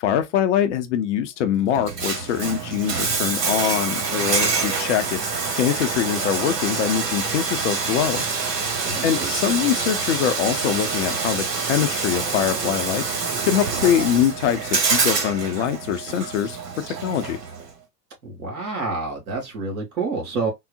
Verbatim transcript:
Firefly light has been used to mark where certain genes are turned on or to check if cancer treatments are working by making cancer cells glow. And some researchers are also looking at how the chemistry of firefly light could help create new types of eco-friendly lights or sensors for technology. Wow, that's really cool. So,